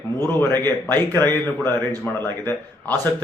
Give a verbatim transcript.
ಮೂರುವರೆಗೆ bike ರೈಲನ್ನು ಕೂಡ arrange ಮಾಡಲಾಗಿದೆ. ಆಸಕ್ತ